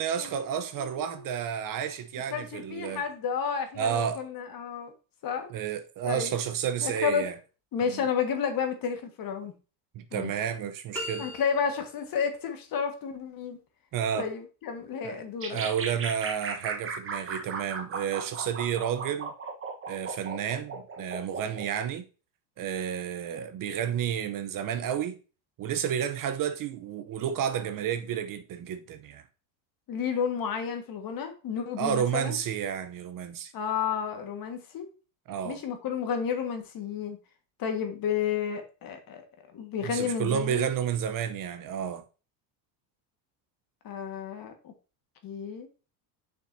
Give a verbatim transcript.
هي اشهر اشهر واحده عاشت ما يعني كانش في في ال حد اه احنا لو اه كنا اه صح. آه، اشهر طيب شخصيه نسائيه خلاص يعني. ماشي، انا بجيب لك بقى من التاريخ الفرعوني. ماشي، تمام، مفيش مشكله. هتلاقي بقى شخصية نسائية كتير مش هتعرف تقول مين. اه طيب كمل، هي دورك. هقول انا حاجه في دماغي. تمام. آه، الشخصيه دي راجل، آه، فنان، آه، مغني يعني. آه، بيغني من زمان قوي، ولسه بيغني لحد دلوقتي، و- وله قاعده جماهيريه كبيره جدا جدا يعني. ليه لون معين في الغنى؟ نوبي اه مثلا؟ رومانسي يعني، رومانسي. اه رومانسي. ماشي، اه ما كل المغنيين رومانسيين. طيب آه، آه، آه، بس بيغني مش من كلهم زمان. بيغنوا من زمان يعني. اه آه، اوكي.